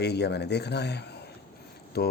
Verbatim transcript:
Area मैंने देखना है। तो